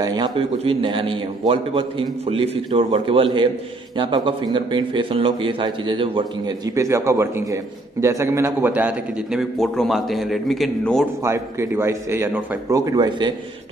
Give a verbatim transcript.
यहाँ पे भी कुछ भी नया नहीं है। वॉलपेपर थीम फुल्ली फिक्स्ड और वर्केबल है। यहाँ पे आपका फिंगरप्रिंट, फेस अनलॉक, ये सारी चीजें जो वर्किंग है। जीपीएस भी आपका वर्किंग है। जैसा कि मैंने आपको बताया था कि जितने भी पोर्ट रोम आते हैं रेडमी के नोट फाइव के डिवाइस से या नोट फाइव प्रो के डिवाइस से